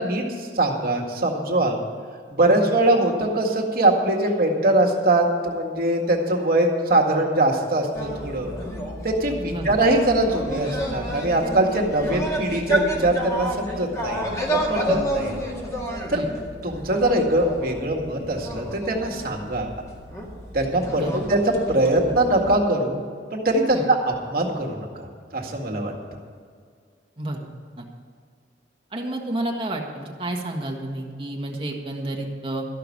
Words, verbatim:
नीट सांगा, समजवा. बऱ्याच वेळेला होतं कसं, की आपले जे मेंटर असतात, म्हणजे त्यांचं वय साधारण जास्त असतं थोडं. त्यांचे विचारही जरा जुने असतात आणि आजकालच्या नवीन पिढीचे विचार त्यांना समजत नाहीत किंवा पटत नाहीत. तर तुमचं जर वेगळं वेगळं मत असलं, तर त्यांना सांगा. त्यांना पटवून द्यायचा प्रयत्न नका करू, पण तरी त्यांचा अपमान करू नका, असं मला वाटतं. बरोबर. नक्की. आणि मग तुम्हाला काय वाटतं म्हणजे काय सांगाल तुम्ही, की म्हणजे एकंदरीत अ